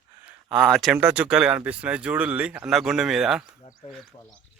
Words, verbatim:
చెమటా చుక్కలు కనిపిస్తున్నాయి చూడుల్లి అన్న గుండె మీద.